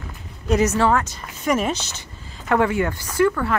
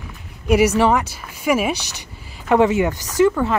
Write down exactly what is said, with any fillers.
It is not finished. However, you have super high